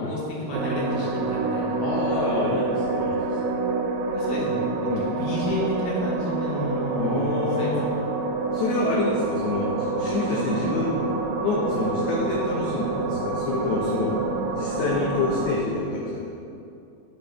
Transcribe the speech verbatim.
ポスティングまでアレンジしてみたみたいな。ああ、いいですね。そうですね。ビージーエム 的な感じの。それはあれですか、その趣味として自分のその自宅で楽しむんですか、それともその実際にこうステージで